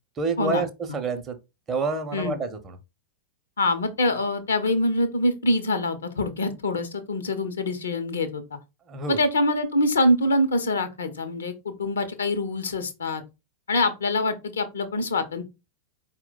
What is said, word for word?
तो एक हो वय ना. असतं हां. सगळ्यांचं. तेव्हा मला हं. वाटायचं थोडं. हां, मग त्या अ, त्यावेळी म्हणजे तुम्ही फ्री झाला होता थोडक्यात थोडंसं तुमचे तुमचे डिसिजन घेत होता. मग हो. त्याच्यामध्ये तुम्ही संतुलन कसं राखायचा? म्हणजे कुटुंबाचे काही रूल्स असतात आणि आपल्याला वाटतं, की आपलं पण स्वातंत्र्य